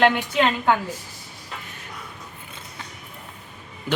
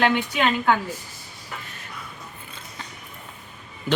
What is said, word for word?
मिरची आणि कांदे.